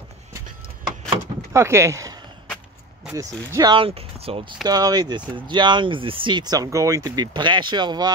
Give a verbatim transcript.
Okay, this is junk, it's old story, this is junk, the seats are going to be pressure valve.